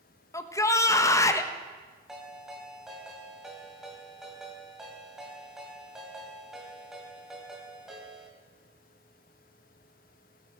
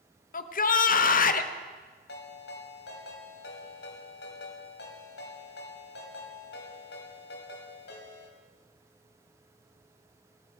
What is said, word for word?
Oh God!